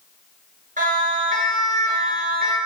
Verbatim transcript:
(no speech)